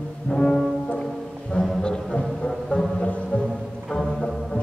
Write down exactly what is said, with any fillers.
(no speech)